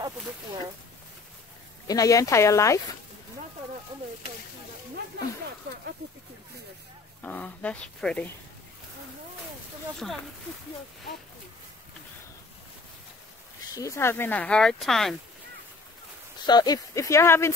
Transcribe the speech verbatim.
Up before. In your entire life? Not on an American cleaner. Not like that, for a African cleaner. Oh, that's pretty. I know. So so. She's having a hard time. So if if you're having